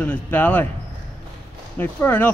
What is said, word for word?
in his belly. Now fair enough.